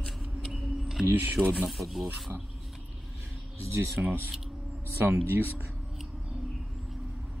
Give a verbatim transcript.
Еще одна подложка. Здесь у нас сам диск.